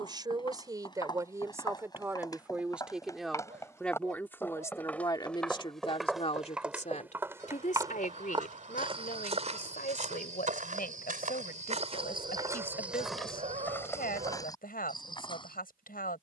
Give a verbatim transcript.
How sure was he that what he himself had taught him before he was taken ill would have more influence than a rite administered without his knowledge or consent? To this I agreed, not knowing precisely what to make of so ridiculous a piece of business. Ted left the house and sought the hospitality